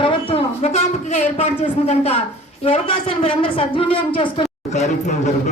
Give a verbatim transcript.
ప్రభుత్వం ముఖాముఖిగా ఏర్పాటు చేసిన కనుక ఈ అవకాశాన్ని మీరందరూ సద్వినియోగం చేసుకుని కార్యక్రమం